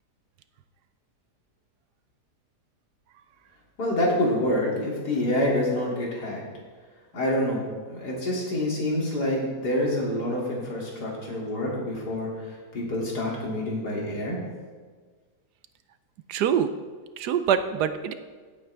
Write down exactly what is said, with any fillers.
Well, that could work if the A I does not get hacked. I don't know. It just se- seems like there is a lot of infrastructure work before people start commuting by air. True, true, but but it